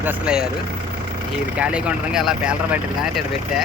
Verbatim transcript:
అసలు అయ్యారు ఇది ఖాళీగా ఉంటుంది అలా పేలర పట్టింది కానీ ఇక్కడ పెట్టా